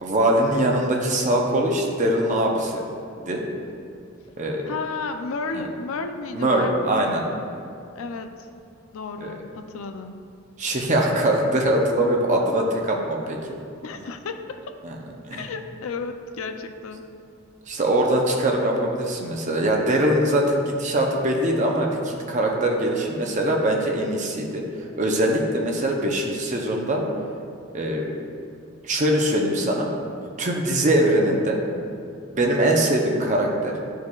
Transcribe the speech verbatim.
Valinin yanındaki sağ kolu işte Daryl'ın abisiydi. Ee, Ha, Merle, Merle miydi? Merle, Merle miydi? aynen. Evet. Doğru. Ee, Hatırladım. Şeyi karakteri hatırlamıyorum. Adına tek atmam peki. Evet, gerçekten. İşte oradan çıkarım yapabilirsin mesela. Ya Daryl'ın zaten gidişatı belliydi ama bir karakter gelişimi mesela bence en iyisiydi. Özellikle mesela beşinci sezonda e, şöyle söyleyeyim sana. Tüm dizi evreninde benim en sevdiğim karakter.